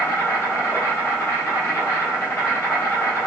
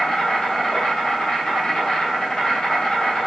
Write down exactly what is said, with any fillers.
(no speech)